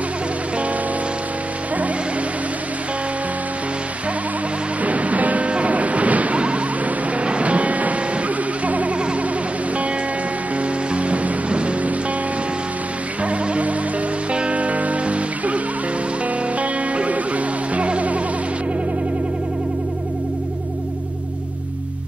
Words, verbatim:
(no speech)